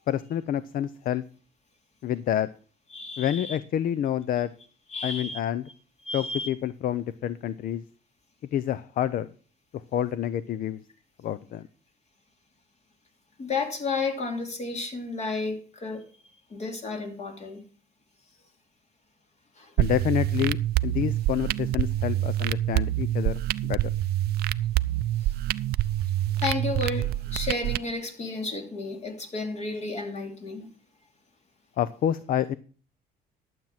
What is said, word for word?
Personal connections help with that. When you actually know that, I mean, and talk to people from different countries, it is a harder to hold negative views about them. That's why conversation like uh, this are important. And definitely, these conversations help us understand each other better. Thank you for sharing your experience with me. It's been really enlightening. Of course, I